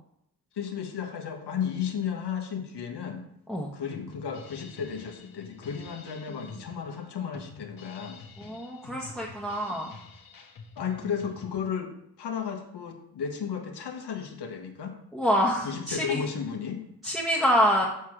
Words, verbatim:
칠십에 시작하셨고 한 이십 년 하신 뒤에는 어. 그림, 그러니까 구십 세 되셨을 때지 그림 한 장에 막 이천만 원, 삼천만 원씩 되는 거야. 오, 그럴 수가 있구나. 아니 그래서 그거를 팔아가지고 내 친구한테 차를 사주시더라니까. 우와. 구십 대 넘으신 분이. 취미가